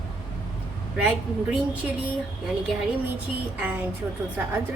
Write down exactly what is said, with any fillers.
red green chilli यानी कि हरी मिर्ची एंड छोटा सा अदरक